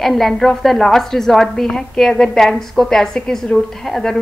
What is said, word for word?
and lender of the last resort भी है कि अगर बैंक्स को पैसे की ज़रूरत है, अगर